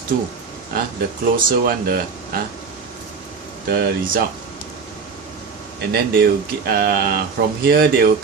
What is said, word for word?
two. Uh, the closer one, the uh, the result, and then they will get, uh, from here they will